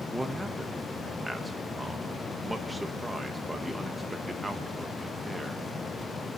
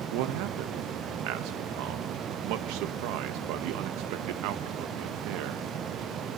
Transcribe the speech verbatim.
What happened? Asked Tom, much surprised by the unexpected outcome of the affair.